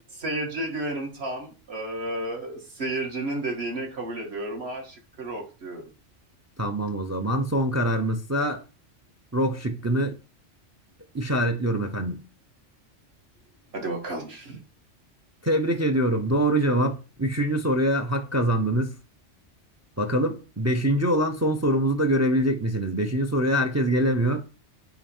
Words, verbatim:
Seyirciye güvenim tam. Ee, seyircinin dediğini kabul ediyorum. A şıkkı rock diyorum. Tamam o zaman. Son kararınızsa rock şıkkını işaretliyorum efendim. Hadi bakalım. Tebrik ediyorum. Doğru cevap. Üçüncü soruya hak kazandınız. Bakalım beşinci olan son sorumuzu da görebilecek misiniz? Beşinci soruya herkes gelemiyor.